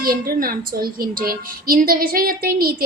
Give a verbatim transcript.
என்று நான் சொல்கின்றேன். இந்த விஷயத்தை நீ